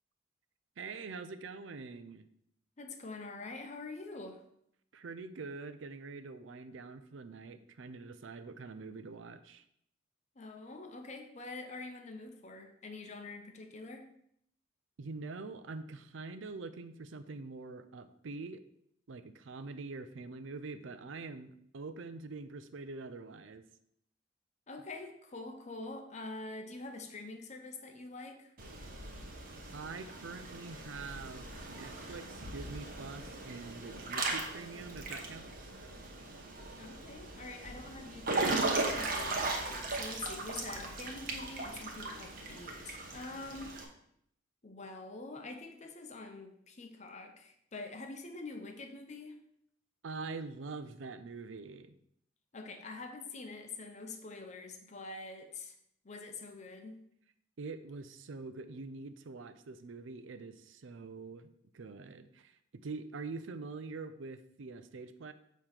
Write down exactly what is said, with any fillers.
Hey, how's it going? It's going all right. How are you? Pretty good. Getting ready to wind down for the night, trying to decide what kind of movie to watch. Oh, okay. What are you in the mood for? Any genre in particular? You know, I'm kind of looking for something more upbeat, like a comedy or family movie, but I am open to being persuaded otherwise. Okay, cool, cool. Uh, do you have a streaming service that you like? I currently have Netflix, Disney Plus, and YouTube Premium, if that counts. Okay, all right. I don't have YouTube. So let's see. You said family and something upbeat. Um, well, I think this is on Peacock. But have you seen the new Wicked movie? I loved that movie. Okay, I haven't seen it, so no spoilers. But was it so good? It was so good. You need to watch this movie. It is so good. Do, are you familiar with the uh, stage play?